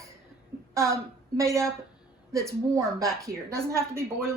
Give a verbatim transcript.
um, made up that's warm back here. It doesn't have to be boiling.